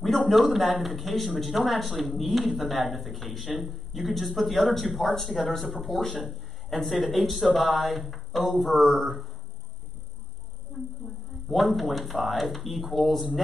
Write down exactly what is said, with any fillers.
We don't know the magnification, but you don't actually need the magnification. You could just put the other two parts together as a proportion and say that h sub I over one point five equals